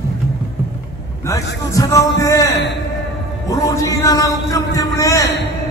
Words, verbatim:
날씨도 차가운데 오로지 이 나라 국정 때문에